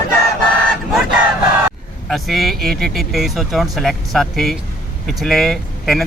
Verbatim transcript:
ਅਸੀਂ E T T ਤੇਈ ਸੌ ਚੌਂਹਠ ਸਿਲੈਕਟ ਸਾਥੀ ਪਿਛਲੇ ਤਿੰਨ